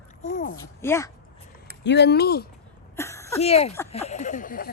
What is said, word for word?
Oh. Yeah. You and me. Here.